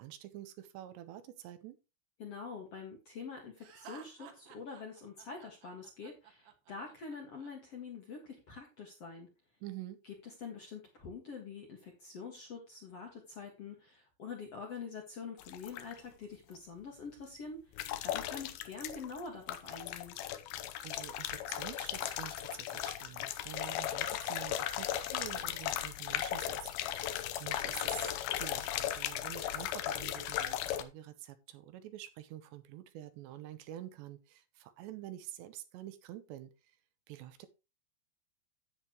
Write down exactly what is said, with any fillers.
Ansteckungsgefahr oder Wartezeiten? Genau, beim Thema Infektionsschutz oder wenn es um Zeitersparnis geht, da kann ein Online-Termin wirklich praktisch sein. Mhm. Gibt es denn bestimmte Punkte wie Infektionsschutz, Wartezeiten oder die Organisation im Familienalltag, die dich besonders interessieren? Da kann ich gern genauer darauf eingehen. Also Infektionsschutz finde ich tatsächlich spannend, weil man weiß, dass man auf vielen Organisationen ist. Und es ist vielleicht, also wenn ich einfacher dann Folgerezepte oder die Besprechung von Blutwerten online klären kann, vor allem wenn ich selbst gar nicht krank bin. Wie läuft